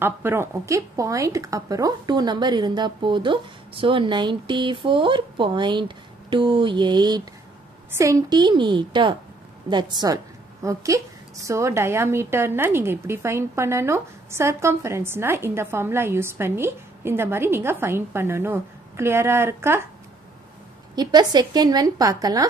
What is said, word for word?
அப்புறம் okay point அப்புறம் two number இருந்தா போதும் so ninety-four point two eight centimeter that's all okay so diameter na நீங்க இப்படி ஃபைண்ட் பண்ணனும் circumference na இந்த ஃபார்முலா யூஸ் பண்ணி இந்த மாதிரி நீங்க ஃபைண்ட் பண்ணனும் clear-ஆ இருக்கா இப்ப செகண்ட் ஒன் பார்க்கலாம்